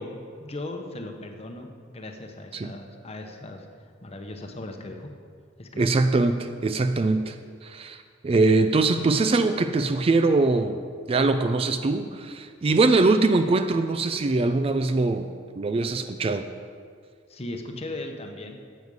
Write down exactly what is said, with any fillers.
yo se lo perdono gracias a Sí, esas a esas maravillosas obras que dejó escritas. exactamente, exactamente. Eh, entonces, pues es algo que te sugiero, ya lo conoces tú. Y bueno, el último encuentro, no sé si alguna vez lo, lo habías escuchado. Sí, escuché de él también.